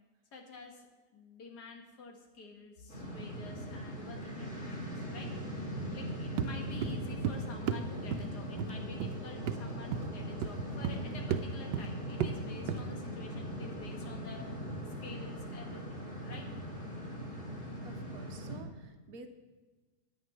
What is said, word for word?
such as demand for skills, wages, and working conditions, right? Like it might be easy for someone to get a job, it might be difficult for someone to get a job for a, at a particular time. It is based on the situation, it is based on the skills, everything, right? Of course. So, ba-